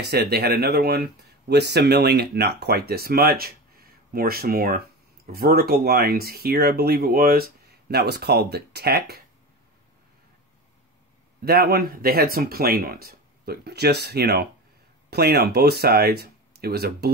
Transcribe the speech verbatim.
I said they had another one with some milling, not quite this much. More, some more vertical lines here, I believe it was. And that was called the Tech. That one, they had some plain ones. Look, just, you know, plain on both sides. It was a blue.